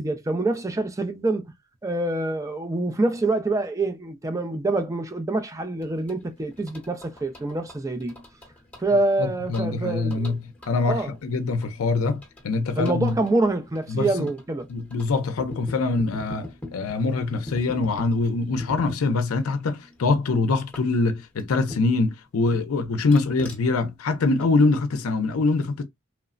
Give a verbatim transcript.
ديت، فمنافسه شرسه جدا. آه وفي نفس الوقت بقى ايه تمام قدامك مش قدامكش حل غير ان انت تثبت نفسك في, في منافسه زي دي. ف... ف... ف... انا معاك آه. حق جدا في الحوار ده، ان انت فعلا الموضوع كان مرهق نفسيا وكده. بالظبط، الحوار بيكون فعلا آه آه مرهق نفسيا ومش حوار نفسيا بس، يعني انت حتى توتر وضغط طول الثلاث سنين وتشيل مسؤوليه كبيره، حتى من اول يوم دخلت الثانوي، من اول يوم دخلت